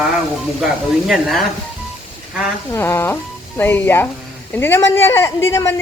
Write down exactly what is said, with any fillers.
Ah, huwag mong gagawin yan, ha? Ha? Oo. Naiyak. Hindi naman nila, hindi naman